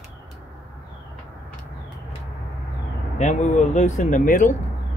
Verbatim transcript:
Then we will loosen the middle.